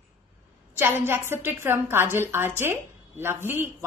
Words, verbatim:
Challenge accepted from Kajal R J. Lovely.